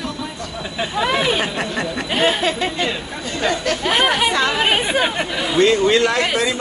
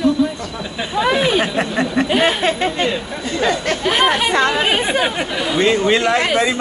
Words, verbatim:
So much. Hi. we we like very much.